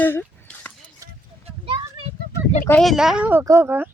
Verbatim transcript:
Kailan ako ka?